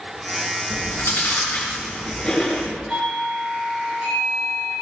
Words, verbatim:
(no speech)